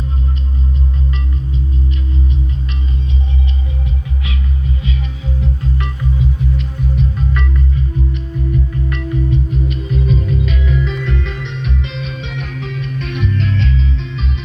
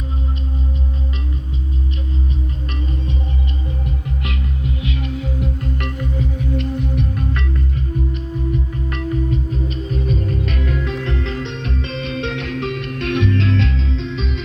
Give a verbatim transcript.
(no speech)